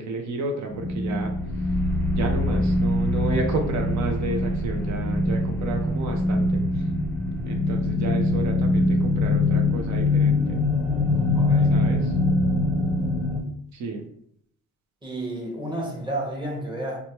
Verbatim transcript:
elegir otra porque ya, ya no más, no, no voy a comprar más de esa acción, ya, ya he comprado como bastante. Entonces ya es hora también de comprar otra cosa diferente, ¿sabes? Sí. Y una similar, Rivian, que veas